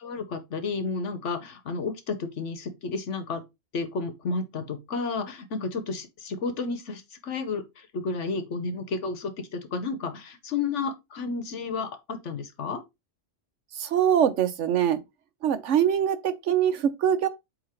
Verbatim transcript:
悪かったり、もうなんか、あの、起きた時にすっきりしなかってこむ困ったとか、なんかちょっとし仕事に差し支えぐるぐらい、こう眠気が襲ってきたとか、なんかそんな感じはあったんですか？そうですね。多分タイミング的に副業